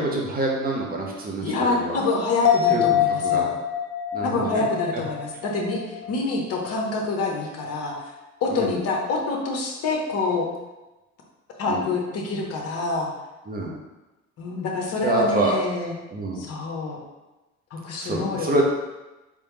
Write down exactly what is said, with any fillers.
ちょっと早くなるのかな、普通のいや、多人よりは。分早くなると思いま記憶すよ。が。なる多分ほどね。早くなると思います。だってみ耳と感覚がいいから、音にうん。た音としてこう、把うん。握できるから、うん。うん、だからそで、れはあとはね、うん。そう、特殊そう、能力。それ